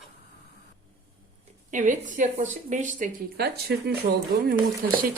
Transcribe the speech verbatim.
Evet, yaklaşık beş dakika çırpmış olduğum yumurta şekeri